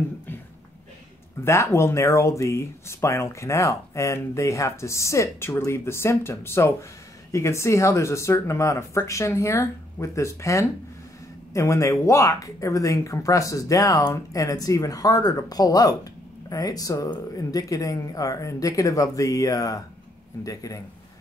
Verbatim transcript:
that will narrow the spinal canal, and they have to sit to relieve the symptoms. So you can see how there's a certain amount of friction here with this pen, and when they walk, everything compresses down, and it's even harder to pull out, right? So indicating, uh, indicative of the, uh, indicating,